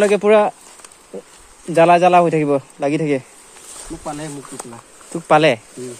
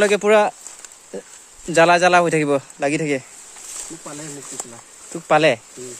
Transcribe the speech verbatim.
লগে পুরা জ্বালা জ্বালা হৈ থাকিব লাগি থাকে মোক পালে মোক তুকলা তুক পালে